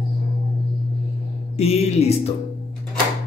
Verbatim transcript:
Y listo.